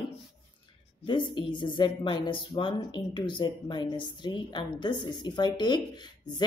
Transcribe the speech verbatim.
This is z minus one into z minus three, and this is, if I take z